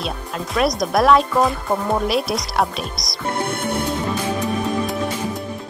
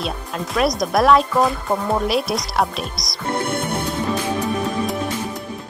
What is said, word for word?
and press the bell icon for more latest updates.